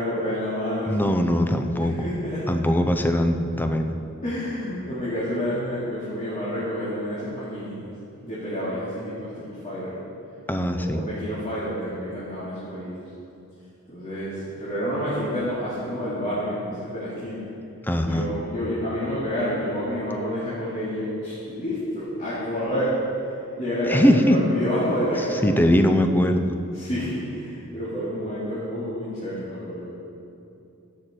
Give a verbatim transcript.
No, no, tampoco. Tampoco pasé tanta pena. En mi caso una vez me, me fue mi mamá a recoger una de esas maquinitas de peleadores así tipo Street Fighter, Ah, sí. o de King of Fighters de las que sacaban esos jueguitos. Entonces, pero era una maquinita no- así como del barrio, de esas de la esquina. Y Ajá. yo, yo, a mí no me pegaron, llegó mi mamá con esa correa y yo, listo, a correr. Llegué a la casa y se me olvidó apagar la Si te vi, no me maquinita. acuerdo. Sí, pero fueron momentos muy, muy chéveres, la verdad.